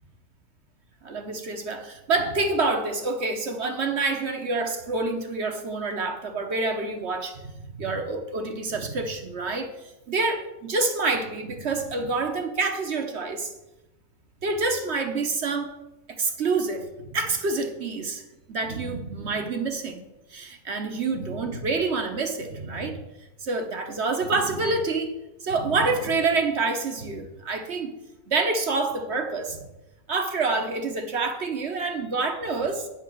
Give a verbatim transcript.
I love history as well. But think about this. Okay, so one, one night when you're scrolling through your phone or laptop or wherever you watch your O- OTT subscription, right? There just might be, because algorithm catches your choice, there just might be some exclusive, exquisite piece that you might be missing. And you don't really want to miss it, right? So that is also a possibility. So what if trailer entices you? I think then it solves the purpose. After all, it is attracting you, and God knows